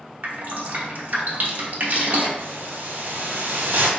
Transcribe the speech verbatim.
(no speech)